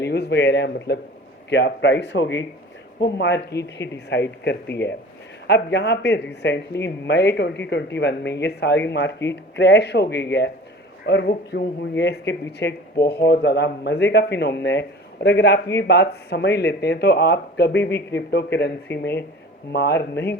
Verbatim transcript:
Values वगैरह मतलब क्या प्राइस होगी वो मार्केट ही डिसाइड करती है। अब यहाँ पे रिसेंटली मई ट्वेंटी ट्वेंटी वन में ये सारी मार्केट क्रैश हो गई है और वो क्यों हुई है इसके पीछे एक बहुत ज़्यादा मज़े का फिनोमेना है। और अगर आप ये बात समझ लेते हैं तो आप कभी भी क्रिप्टो करेंसी में मार नहीं